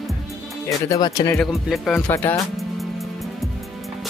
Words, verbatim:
এটাতে পাচ্ছেন এরকম প্লেট পাবেন ছয়টা।